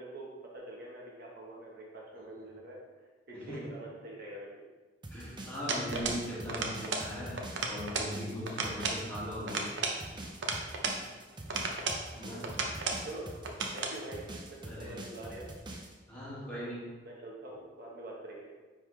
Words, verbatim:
मेरे को पता चल गया था कि क्या खाऊंगा मैं ब्रेकफास्ट में, मुझे लग रहा है इडली ज़्यादा सही रहेगा मेरे लिए। हाँ भैया भी चलता है और बिल्कुल खा लो। हाँ कोई नहीं, मैं चलता हूँ, बाद में बात करेंगे।